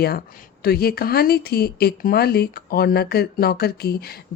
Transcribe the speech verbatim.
तो ये कहानी थी एक मालिक और नौकर नौकर की।